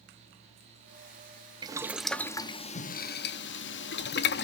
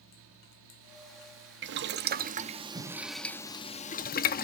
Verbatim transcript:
(no speech)